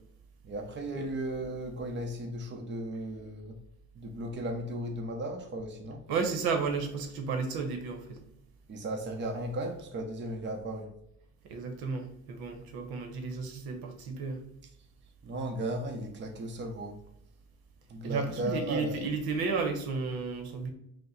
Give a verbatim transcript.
Et après, il y a eu euh, quand il a essayé de, cho- de, de bloquer la météorite de Madara, je crois aussi, non? Ouais, c'est ça, voilà, je pensais que tu parlais de ça au début en fait. Et ça a servi à rien quand même, parce que la deuxième, il est apparu. Exactement. Mais bon, tu vois, comme on dit, les autres essaient de participer, hein. Non, Gaara, il est claqué au sol, gros. Et j'ai l'impression qu'il il Gaara, était, il était meilleur avec son, son